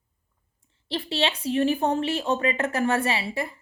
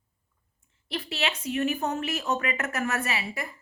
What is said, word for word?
If Tx uniformly operator convergent,